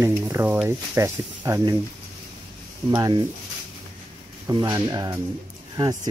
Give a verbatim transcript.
หนึ่งร้อยแปดสิบอ่าหนึ่งประมาณประมาณอ่าห้าสิบ